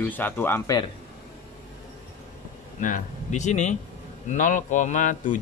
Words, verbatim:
satu ampere. Nah, di sini nol koma tujuh